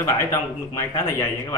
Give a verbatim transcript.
Cái vải trong cũng được may khá là dày nha các bạn.